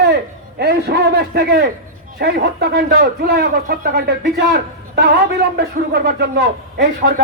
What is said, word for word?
এই সমাবেশ থেকে সেই হত্যাকাণ্ড, জুলাই আগস্ট হত্যাকাণ্ডের বিচার তা অবিলম্বে শুরু করবার জন্য এই সরকার